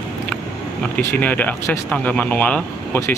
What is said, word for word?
Nah, di sini ada akses tangga manual, posisi